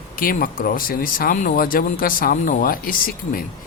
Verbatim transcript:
came across, यानी सामने हुआ, जब उनका सामना हुआ, a sick man,